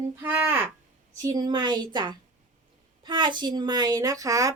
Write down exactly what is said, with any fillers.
ผ้าชินไมจ้ะผ้าชินไมนะคะ